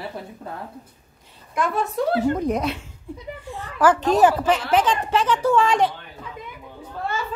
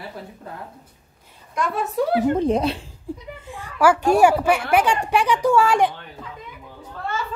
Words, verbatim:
É pano de prato. Tava sujo. Mulher. Aqui, ó, pega, pega a toalha.